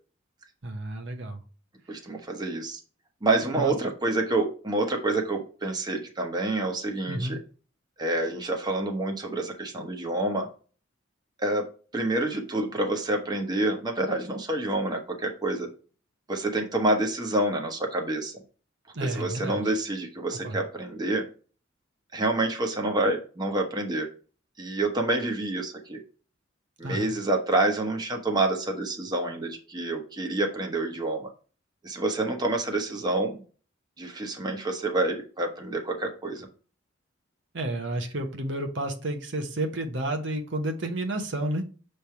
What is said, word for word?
Ah, legal. Eu costumo fazer isso. Mas uma Nossa. outra coisa que eu uma outra coisa que eu pensei aqui também é o seguinte, Uhum. eh, a gente tá falando muito sobre essa questão do idioma. Eh, primeiro de tudo, para você aprender na verdade não só idioma, né, qualquer coisa, você tem que tomar decisão, né, na sua cabeça. Porque se É, você não verdade. decide que você quer Concordo. aprender, realmente você não vai não vai aprender. E eu também vivi isso aqui. Aham. Meses atrás eu não tinha tomado essa decisão ainda de que eu queria aprender o idioma. E se você não toma essa decisão, dificilmente você vai vai aprender qualquer coisa. É, eu acho que o primeiro passo tem que ser sempre dado e com determinação, né?